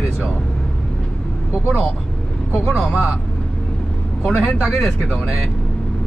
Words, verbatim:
でしょう。ここのここのまあこの辺だけですけどもね、